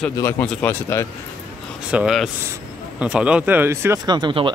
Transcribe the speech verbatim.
I do like once or twice a day, so it's kind of fun. Oh, there, you see, that's the kind of thing we're talking about.